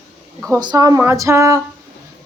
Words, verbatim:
ঘষা মাজা